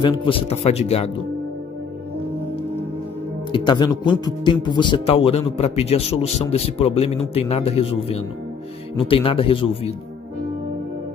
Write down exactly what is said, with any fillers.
vendo que você está fadigado. Ele está vendo quanto tempo você está orando para pedir a solução desse problema e não tem nada resolvendo. Não tem nada resolvido.